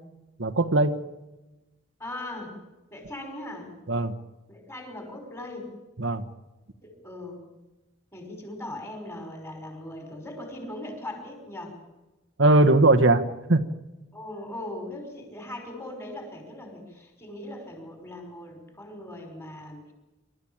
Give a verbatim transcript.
và cosplay. À, vẽ tranh hả? Vâng. Vẽ tranh và cosplay. Vâng. Ừ. Này thì chứng tỏ em là là là người kiểu rất có thiên hướng nghệ thuật đấy nhỉ? Ờ đúng rồi chị ạ. Ồ ồ, hai cái môn đấy là phải, tức là chị nghĩ là phải một là một con người mà